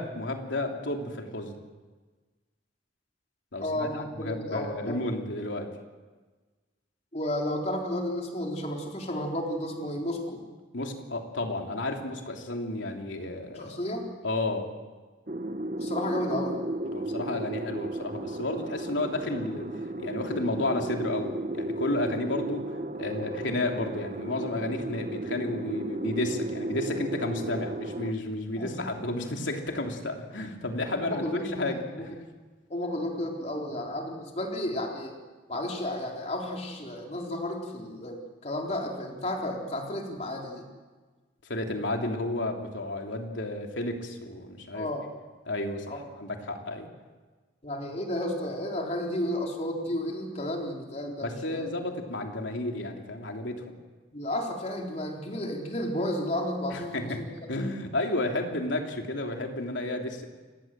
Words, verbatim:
وهبدأ توب في الحزن. لو سمعت اه عن مهاب اه ريموند دلوقتي. ولو تعرف الواد اللي اسمه اللي شبه صوته شبه بابلو ده اسمه ايه، موسكو. موسكو، اه طبعا انا عارف موسكو اساسا يعني. شخصيا اه. الصراحه جامد قوي. هو بصراحه اغانيه حلوه بصراحه، بس برضه تحس ان هو داخل يعني واخد الموضوع على صدره قوي، يعني كل اغانيه برضه آه، خناق برضه، يعني معظم اغانيه خناق، بيتخانق وبيدسك، يعني بيدسك انت كمستمع، مش مش مش بيدس حد، هو مش بيدسك انت كمستمع. طب ليه يا حبيبي؟ انا ما هما قلتلكش كلهم حاجه. هما كلهم كده في الاول يعني. أنا بالنسبه لي يعني معلش يعني اوحش ناس ظهرت في الكلام ده بتاع بتاع فرقه المعادي دي. فرقه المعادي اللي هو بتوع الواد فيليكس ومش عارف ايه. اه ايوه صح، اه عندك حق، ايوه. يعني ايه ده يا اسطى، ايه الاغاني دي وايه الاصوات دي وايه الكلام اللي بيتقال ده، بس مش فاهم. ظبطت مع الجماهير يعني، فاهم، عجبتهم. للاسف يعني الج- الجيل الجيل البايظ اللي عنده اربعتاشر خمستاشر سنه ده. ايوه، يحب النكش كده ويحب ان انا ايه ادس.